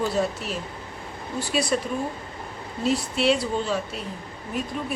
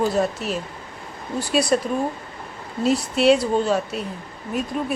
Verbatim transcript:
हो जाती है, उसके शत्रु निस्तेज हो जाते हैं। मित्रों के